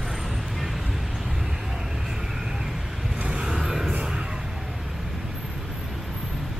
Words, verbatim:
(no speech)